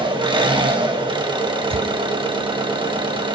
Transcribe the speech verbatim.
(no speech)